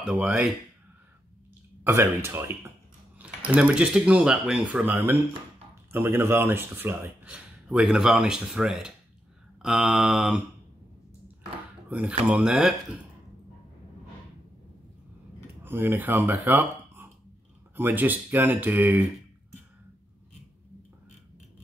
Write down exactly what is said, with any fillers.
the way are very tight. And then we just ignore that wing for a moment and we're going to varnish the fly. We're going to varnish the thread. Um, we're going to come on there. We're going to come back up and we're just going to do